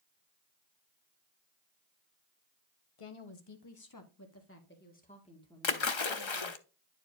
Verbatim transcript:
Daniel was deeply struck with the fact that he was talking to a man.